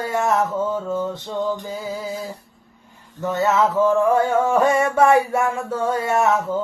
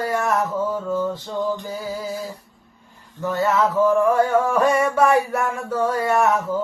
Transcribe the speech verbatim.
দয়া করো সবে দয়া করো হে ভাইজান দয়া করো।